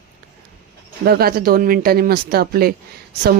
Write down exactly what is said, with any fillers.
बघा आता दोन मिनिटांनी मस्त आपले सम